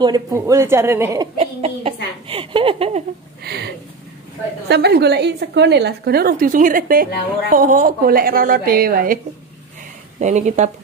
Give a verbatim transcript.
Ngene puul jarene. Ini pisan. Sampeyan goleki segone lah, segone urung diusungi rene. Oh, golek rono dhewe wae. Nah ini kita